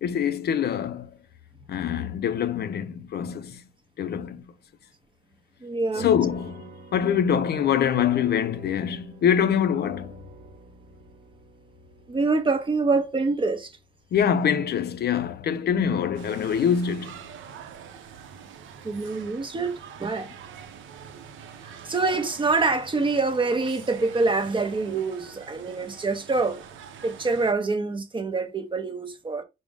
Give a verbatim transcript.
It's a, still a uh, development in process, development process. Yeah. So, what we were talking about and what we went there? We were talking about what? We were talking about Pinterest. Yeah, Pinterest. Yeah, tell, tell me about it. I've never used it. You've never used it? Why? So it's not actually a very typical app that you use. I mean, it's just a picture browsing thing that people use for.